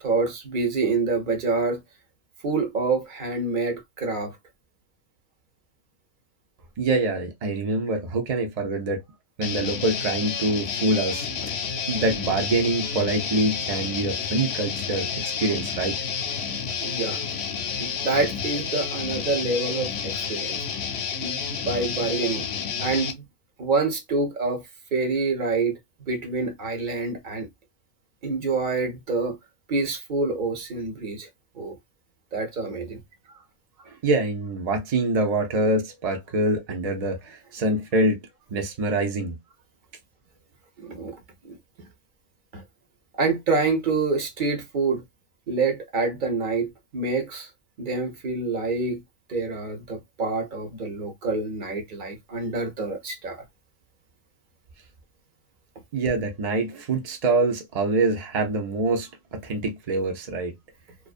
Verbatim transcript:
thoughts busy in the bazaars full of handmade craft. Yeah, yeah, I remember. How can I forget that when the local trying to fool us? That bargaining politely can be a fun culture experience, right? Yeah, that is the another level of experience by bargaining. And once took a ferry ride between island and enjoyed the peaceful ocean breeze. Oh, that's amazing. Yeah, and watching the water sparkle under the sun felt mesmerizing. And trying to street food late at the night makes them feel like they are the part of the local nightlife under the star. Yeah, that night food stalls always have the most authentic flavors, right?